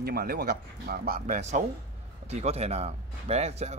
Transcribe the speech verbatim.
Nhưng mà nếu mà gặp mà bạn bè xấu thì có thể là bé sẽ